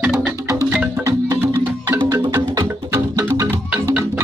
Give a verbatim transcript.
(no speech)